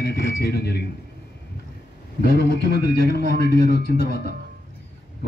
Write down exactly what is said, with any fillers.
చేయడం జరిగింది. గౌరవ ముఖ్యమంత్రి జగన్మోహన్ రెడ్డి గారు వచ్చిన తర్వాత